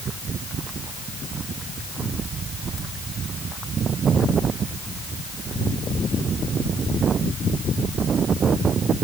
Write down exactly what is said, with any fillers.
(no speech)